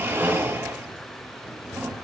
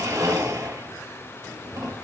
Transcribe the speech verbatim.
(no speech)